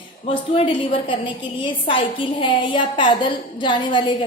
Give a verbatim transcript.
वस्तुएं डिलीवर करने के लिए साइकिल है या पैदल जाने वाले